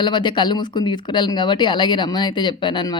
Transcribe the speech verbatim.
మధ్య కళ్ళు మూసుకుని తీసుకురాలను కాబట్టి అలాగే రమ్మని అయితే చెప్పానన్నమాట.